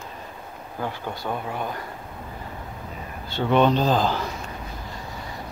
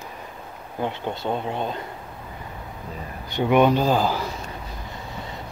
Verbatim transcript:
Raskassa on rahaa. Så gå under där.